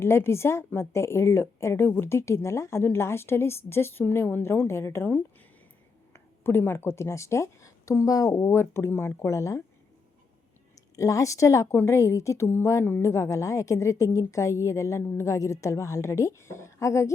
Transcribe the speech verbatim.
ಕಡಲೆ ಬೀಜ ಮತ್ತು ಎಳ್ಳು ಎರಡು ಹುರಿದಿಟ್ಟಿದ್ನಲ್ಲ ಅದನ್ನು ಲಾಸ್ಟಲ್ಲಿ ಜಸ್ಟ್ ಸುಮ್ಮನೆ ಒಂದು ರೌಂಡ್ ಎರಡು ರೌಂಡ್ ಪುಡಿ ಮಾಡ್ಕೋತೀನಿ ಅಷ್ಟೇ, ತುಂಬ ಓವರ್ ಪುಡಿ ಮಾಡ್ಕೊಳ್ಳಲ್ಲ. ಲಾಸ್ಟಲ್ಲಿ ಹಾಕ್ಕೊಂಡ್ರೆ ಈ ರೀತಿ ತುಂಬ ನುಣ್ಣಗಾಗಲ್ಲ, ಯಾಕೆಂದರೆ ತೆಂಗಿನಕಾಯಿ ಅದೆಲ್ಲ ನುಣ್ಣಗಾಗಿರುತ್ತಲ್ವ ಆಲ್ರೆಡಿ, ಹಾಗಾಗಿ